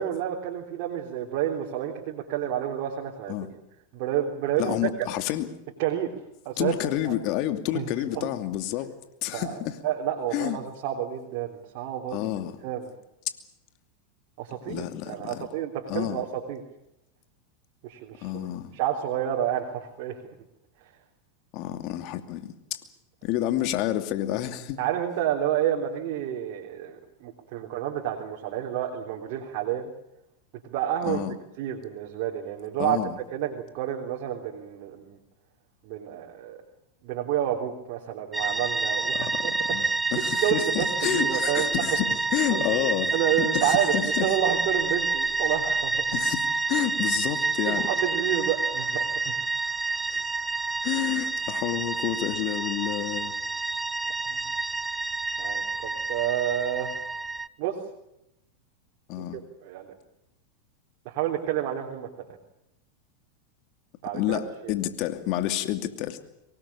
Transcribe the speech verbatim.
اللي انا بتكلم فيه ده مش زي براين مصارين كتير بتكلم عليهم اللي هو سنه سنتين. براين لا هم حرفيا الكارير طول الكارير، ايوه طول الكارير بتاعهم بالظبط. لا هو كان صعبه جدا، صعبه اه اساطير. لا لا لا اساطير، انت بتتكلم عن اه اساطير، مش مش اه مش عيال صغيره يعني حرفيا. اه انا حرفيا يا جدعان مش عارف يا جدعان. عارف انت اللي هو ايه لما تيجي في المقارنات بتاعت المصارعين اللي هو الموجودين حاليا بتبقى اهون اه بكتير بالنسبه لي، لان دول عارف انت اه كانك بتقارن مثلا بين بين بين ابويا وابوك مثلا وعملنا بتتجوز الناس الكبيره، فاهم؟ اه انا مش عارف مش انا اللي هقارن بينكم الصراحه. بالظبط شوف يعني. حد كبير بقى. لا حول ولا قوة إلا بالله. مش عارف. طب آه، بص اه ممكن يعني نحاول نتكلم عليهم هم الثلاثه بعد كده لا ادي نشيل. التالت، معلش ادي التالت.